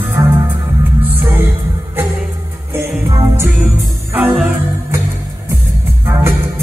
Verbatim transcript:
into color.